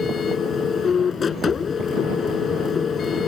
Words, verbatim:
(no speech)